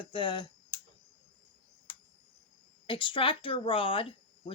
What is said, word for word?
the extractor rod, which